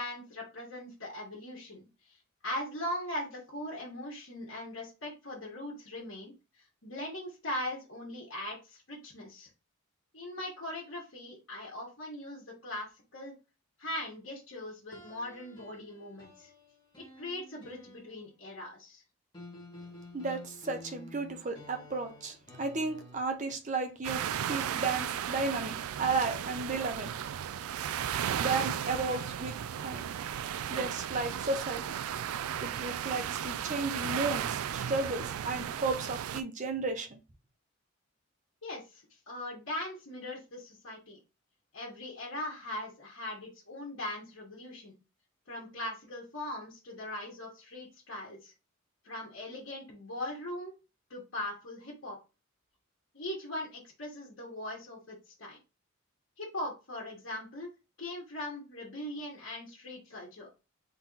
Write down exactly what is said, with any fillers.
hands represents the evolution. As long as the core emotion and respect for the roots remain, blending styles only adds richness. In my choreography, I often use the classical hand gestures with modern body movements. It creates a bridge between eras. That's such a beautiful approach. I think artists like you keep dance dynamic, alive, and relevant. Dance evolves with time, just like society. It reflects the changing moods, struggles, and hopes of each generation. Yes, uh, dance mirrors the society. Every era has had its own dance revolution, from classical forms to the rise of street styles, from elegant ballroom to powerful hip hop. Each one expresses the voice of its time. Hip hop, for example, came from rebellion and street culture.